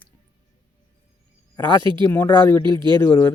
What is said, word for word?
ராசிக்கு மூன்றாவது வீட்டில் கேது வருவது